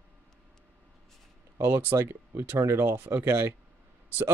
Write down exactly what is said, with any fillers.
Oh, looks like we turned it off. Okay.